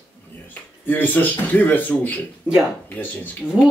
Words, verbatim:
Или со шкливе суши. Ja. Jesenski.